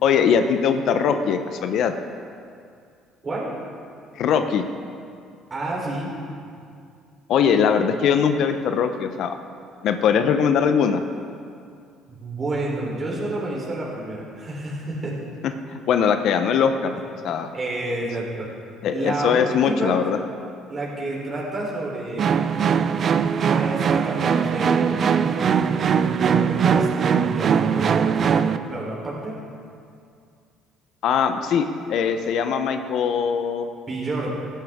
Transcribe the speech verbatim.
Oye, ¿y a ti te gusta Rocky, de casualidad? ¿Cuál? Rocky. Ah, sí. Oye, la verdad es que yo nunca he visto Rocky, o sea, ¿me podrías recomendar alguna? Bueno, yo solo me hice la primera. Bueno, la que ganó el Oscar, o sea, Exacto. e- eso La es mucho, la verdad. última, la que trata sobre... Exactamente. Este, la otra parte. Ah, sí, eh, se llama Michael. Bjorn.